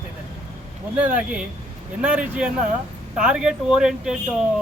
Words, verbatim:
ಮೊದಲನೇದಾಗಿ N R E ಜಿಯನ್ನು target oriented